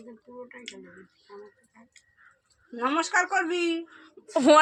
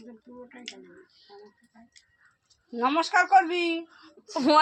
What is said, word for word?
নমস্কার করবি।